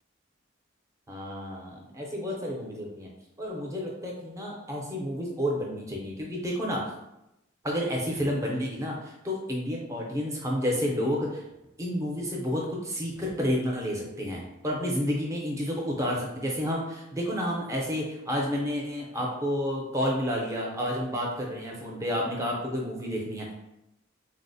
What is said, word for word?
हाँ, ऐसी बहुत सारी मूवीज होती हैं। और मुझे लगता है कि ना ऐसी मूवीज और बननी चाहिए, क्योंकि देखो ना, अगर ऐसी फिल्म बन गई ना, तो इंडियन ऑडियंस, हम जैसे लोग, इन मूवी से बहुत कुछ सीख कर प्रेरणा ले सकते हैं और अपनी जिंदगी में इन चीजों को उतार सकते हैं। जैसे हम, देखो ना, हम ऐसे, आज मैंने आपको कॉल मिला लिया, आज हम बात कर रहे हैं फोन पे, आपने कहा आपको कोई मूवी देखनी है,